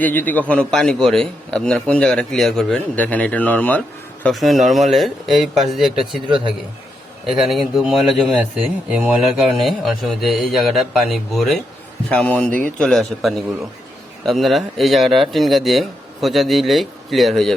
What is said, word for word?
যদি কখনো পানি পড়ে আপনারা কোন জায়গাটা ক্লিয়ার করবেন, দেখেন এটা নরমাল, সবসময় নরমালের এই পাশ দিয়ে একটা ছিদ্র থাকে, এখানে কিন্তু ময়লা জমে আছে, এই ময়লার কারণে অনেক সময় এই জায়গাটা পানি ভরে সামন দিকে চলে আসে পানিগুলো। আপনারা এই জায়গাটা টিনকা দিয়ে খোঁচা দিলেই ক্লিয়ার হয়ে যাবে।